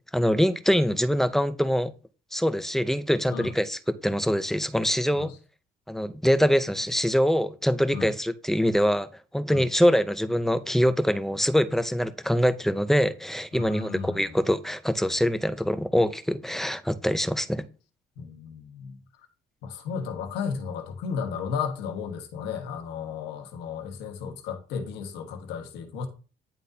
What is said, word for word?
あの、リンクトインの自分のアカウントもそうですし、リンクトインちゃんと理解するっていうのもそうですし、そこの市場、あの、データベースの市市場をちゃんと理解するっていう意味では、本当に将来の自分の企業とかにもすごいプラスになるって考えてるので、今日本でこういうことを活動してるみたいなところも大きくあったりしますね。うん。まあ、そうやったら若い人の方が得意なんだろうなっていうのは思うんですけどね。あの、その エスエヌエス を使ってビジネスを拡大していく。も